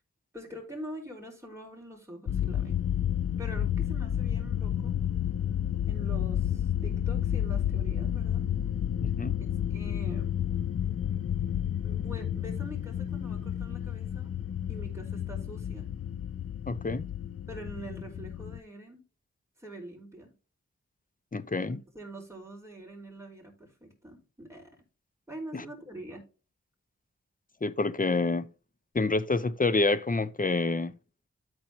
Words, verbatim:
Pues creo que no llora, solo abre los ojos y la ve. Pero algo que se me hace bien loco en los TikToks y en las teorías, ¿verdad? Ujú. Es que bueno, ves a mi casa cuando va a cortar la cabeza y mi casa está sucia, Ok, pero en el reflejo de Eren se ve limpia. ok. Si en los ojos de Eren él la viera perfecta. Nah. Bueno, es una teoría. Sí, porque siempre está esa teoría como que